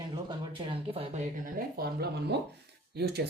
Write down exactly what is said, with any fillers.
లో కన్వర్ట్ చేయడానికి five by eight అనే ఫార్ములా మనము యూజ్ చేసుకోవాలి.